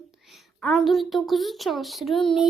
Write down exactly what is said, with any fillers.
Android dokuzu çalıştırıyorum.